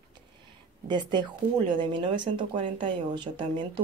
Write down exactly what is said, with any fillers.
Desde julio de mil novecientos cuarenta y ocho también tuvo